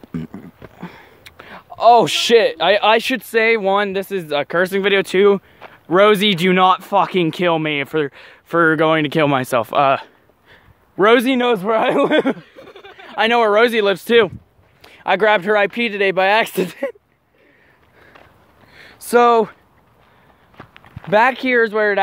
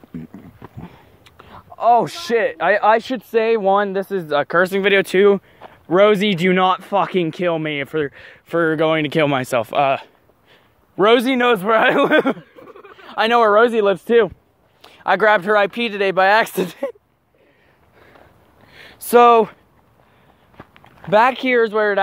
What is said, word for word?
Oh shit, I, I should say, one, this is a cursing video. Two, Rosie, do not fucking kill me for, for going to kill myself. Uh, Rosie knows where I live. I know where Rosie lives too. I grabbed her I P today by accident. So, back here is where it